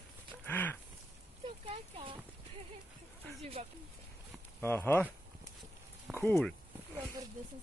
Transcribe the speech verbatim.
Aha, cool.